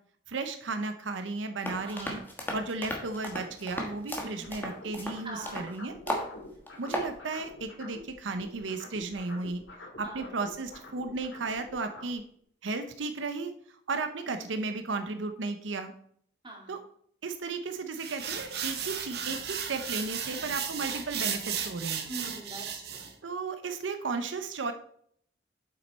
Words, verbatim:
Fresh खाना खा रही हैं, बना रही हैं और जो लेफ्ट ओवर बच गया वो भी फ्रिज में रख के रीयूज़ कर रही हैं। तो मुझे लगता है एक तो देखिए खाने की वेस्टेज नहीं हुई, आपने प्रोसेस्ड फूड नहीं खाया तो आपकी हेल्थ ठीक रही और आपने कचरे में भी कंट्रीब्यूट नहीं किया। तो हाँ, इस तरीके से जिसे कहते हैं ना एक ही चीज़ एक ही स्टेप लेने से पर आपको मल्टीपल बेनिफिट्स हो रहे हैं। हुँ, तो इसलिए कॉन्शियस चॉइ